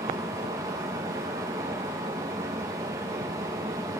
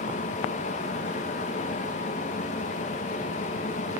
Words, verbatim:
(no speech)